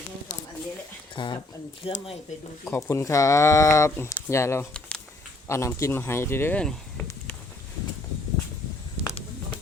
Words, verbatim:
ทำอันนี้แหละครับอันเชื่อไม่ไปดูขอบคุณครับยายเราเอาน้ำกินมาให้เด้อนี่